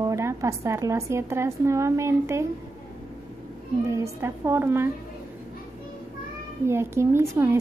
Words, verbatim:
Ahora pasarlo hacia atrás nuevamente de esta forma y aquí mismo en